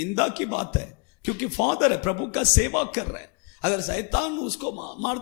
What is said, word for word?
निंदा की बात है, क्योंकि फादर है, प्रभु का सेवा कर रहा है। अगर शैतान उसको मार